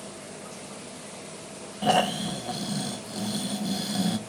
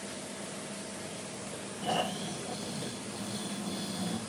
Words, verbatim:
(no speech)